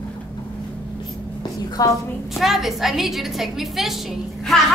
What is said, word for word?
You called me? Travis, I need you to take me fishing. Ha!